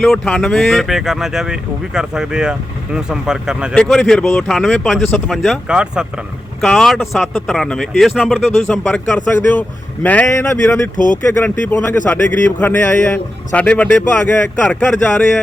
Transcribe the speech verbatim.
ਅਠਾਨਵੇਂ Google Pay ਕਰਨਾ ਚਾਹੇ ਉਹ ਵੀ ਕਰ ਸਕਦੇ ਆ। ਹੁਣ ਸੰਪਰਕ ਕਰਨਾ ਚਾਹੇ ਇੱਕ ਵਾਰੀ ਫਿਰ ਬੋਲੋ ਅਠਾਨਵੇਂ ਪੰਜ ਸਤਵੰਜਾ ਇਕਾਹਠ ਸੱਤ ਤਰਾਨਵੇਂ ਇਕਾਹਠ ਸੱਤ ਤਰਾਨਵੇਂ। ਇਸ ਨੰਬਰ ਤੇ ਤੁਸੀਂ ਸੰਪਰਕ ਕਰ ਸਕਦੇ ਹੋ। ਮੈਂ ਇਹਨਾਂ ਵੀਰਾਂ ਦੀ ਠੋਕ ਕੇ ਗਰੰਟੀ ਪਾਉਂਦਾ ਕਿ ਸਾਡੇ ਗਰੀਬ ਖਾਨੇ ਆਏ ਆ, ਸਾਡੇ ਵੱਡੇ ਭਾਗ ਹੈ, ਘਰ ਘਰ ਜਾ ਰਹੇ ਆ।